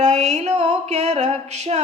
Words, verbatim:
त्रैलोक्य रक्षा